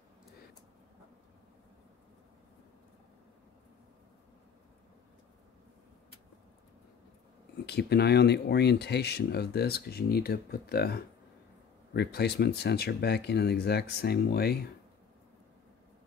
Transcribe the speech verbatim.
Keep an eye on the orientation of this, because you need to put the replacement sensor back in in the exact same way.